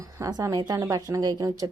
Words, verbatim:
ആ സമയത്താണ് ഭക്ഷണം കഴിക്കുന്നത്. ഉച്ച